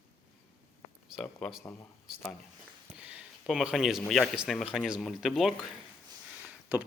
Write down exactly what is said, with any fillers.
Все в класному стані. По механізму. Якісний механізм мультиблок. Тобто